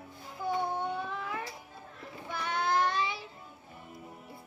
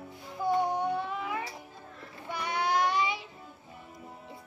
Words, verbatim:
four, five,